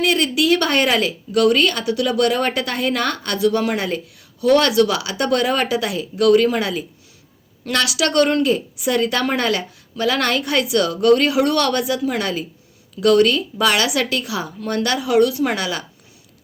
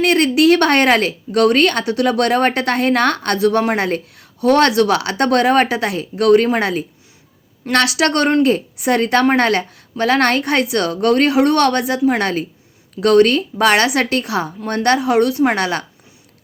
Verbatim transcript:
आणि रिद्धीही बाहेर आले. गौरी, आता तुला बरं वाटत आहे ना? आजोबा म्हणाले. हो आजोबा, आता बरं वाटत आहे, गौरी म्हणाली. नाश्ता करून घे, सरिता म्हणाल्या. मला नाही खायचं, गौरी हळू आवाजात म्हणाली. गौरी, बाळासाठी खा, मंदार हळूच म्हणाला.